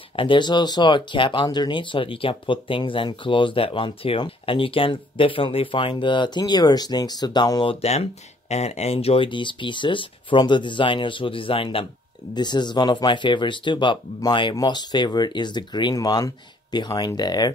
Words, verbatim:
And there's also a cap underneath so that you can put things and close that one too. And you can definitely find the Thingiverse links to download them and enjoy these pieces from the designers who designed them. This is one of my favorites too, but my most favorite is the green one behind there.